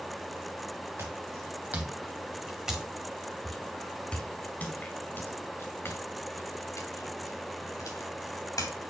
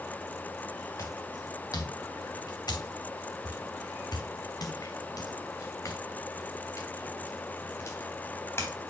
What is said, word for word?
(no speech)